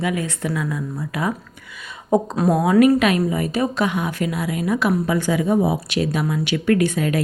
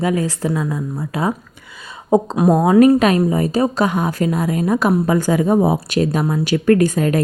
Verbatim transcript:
లేస్తున్నాను అనమాట. ఒక మార్నింగ్ టైంలో అయితే ఒక హాఫ్ అన్ అవర్ అయినా కంపల్సరీగా వాక్ చేద్దామని చెప్పి డిసైడ్ అయ్యి